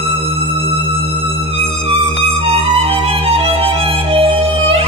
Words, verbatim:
(no speech)